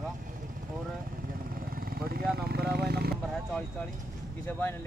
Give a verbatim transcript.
और बढ़िया नंबर है भाई, नंबर है चालीस चालीस किसी भाई ने